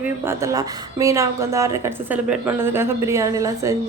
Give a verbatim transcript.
பார்த்தலாம். மீனா உட்காந்து ஆர்டர் கிடச்சி செலிப்ரேட் பண்ணுறதுக்காக பிரியாணிலாம் செஞ்சு